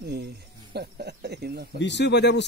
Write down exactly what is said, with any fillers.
बिसु बजार